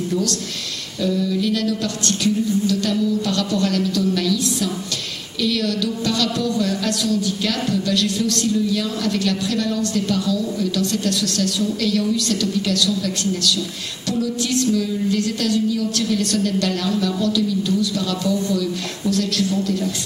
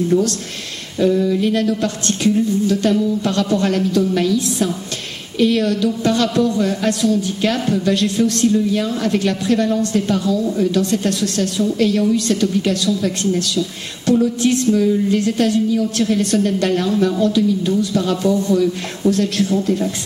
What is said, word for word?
Euh, les nanoparticules, notamment par rapport à l'amidon de maïs. Et euh, donc par rapport euh, à son handicap, euh, bah, j'ai fait aussi le lien avec la prévalence des parents euh, dans cette association ayant eu cette obligation de vaccination. Pour l'autisme, euh, les États-Unis ont tiré les sonnettes d'alarme hein, en deux mille douze par rapport euh, aux adjuvants des vaccins.